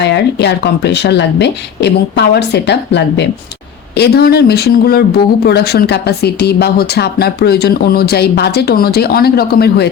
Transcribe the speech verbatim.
Air air compressor লাগবে এবং পাওয়ার setup লাগবে। এ ধরনের মেশিনগুলোর বহু প্রোডাকশন ক্যাপাসিটি বা হচ্ছে আপনার প্রয়োজন অনুযায়ী বাজেট অনুযায়ী অনেক রকমের হয়ে